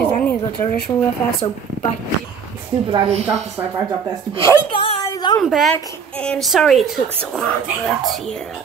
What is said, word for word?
I need to go to the restroom real fast, so bye. Stupid, I didn't drop the sniper, I dropped that stupid. Hey guys, I'm back, and sorry it took so long. Let's see it.